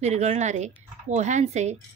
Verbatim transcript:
विरघळणारे पोह्यांचे